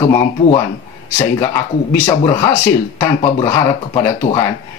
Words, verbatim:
kemampuan sehingga aku bisa berhasil tanpa berharap kepada Tuhan.